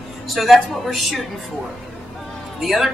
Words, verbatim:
So that's what we're shooting for. The other